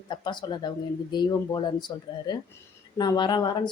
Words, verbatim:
தப்பாக சொல்லாத, அவங்க எனக்கு தெய்வம் போலன்னு சொல்கிறாரு. நான் வரேன் வரேன்னு